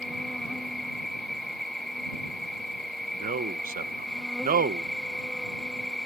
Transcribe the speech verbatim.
No, Seven. No.